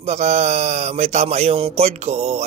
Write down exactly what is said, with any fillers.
baka may tama yung cord ko.